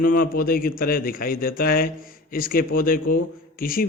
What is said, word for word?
नुमा पौधे की तरह दिखाई देता है। इसके पौधे को किसी